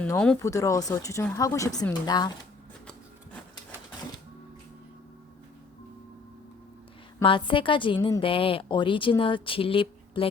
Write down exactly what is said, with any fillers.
너무 부드러워서 추천하고 싶습니다. 맛 세 가지 있는데 오리지널 칠리